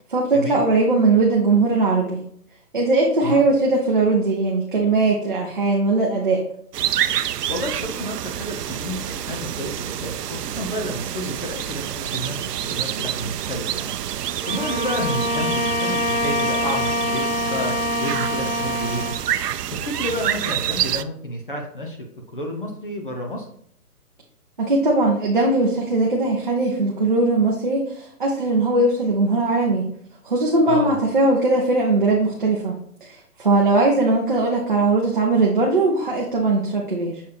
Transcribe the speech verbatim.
فبتطلع جميل. قريبة من ودن الجمهور العربي. أنت إيه أكتر حاجة بتفيدك في العروض دي، يعني الكلمات، الألحان والّا الأداء؟ والله شوفي ما أكتر حاجة بتفيدني أنا طريقة الأداء، خصوصًا بقى لمّا كل فرقة كده تحس إنها الكلمات بتاعها مختلفة يعني. المهم بقى تفتكري بقى مثلًا الدمج ده ممكن يساعد في نشر الفولكلور المصري برّه مصر؟ أكيد طبعًا، الدمج بالشكل ده كده هيخلّي الفولكلور المصري أسهل إن هو يوصل لجمهور عالمي، خصوصًا بقى مع آه. تفاعل كده فرق من بلاد مختلفة. فلو عايز أنا ممكن أقول لك على عروض اتعملت برّه وحققت طبعًا انتشار كبير.